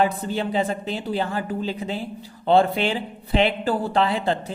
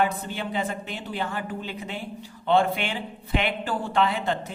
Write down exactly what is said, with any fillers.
Parts भी हम कह सकते हैं, तो यहाँ टू लिख दें। और फिर फैक्ट होता है तथ्य,